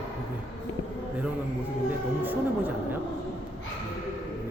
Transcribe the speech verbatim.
이렇게 내려오는 모습인데 너무 시원해 보이지 않아요?